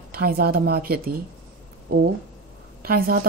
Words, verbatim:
ထိုင်စားသမားဖြစ်သည်အိုထိုင်စား